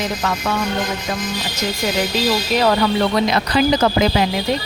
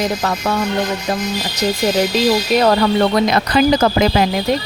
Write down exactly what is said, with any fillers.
मेरे पापा हम लोग एकदम अच्छे से रेडी होके, और हम लोगों ने अखंड कपड़े पहने थे